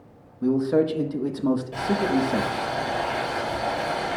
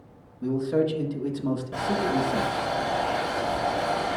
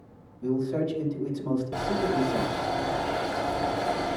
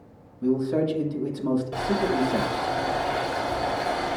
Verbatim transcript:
We will search into its most secret recesses.